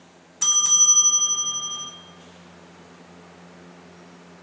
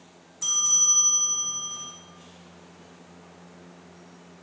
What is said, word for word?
(no speech)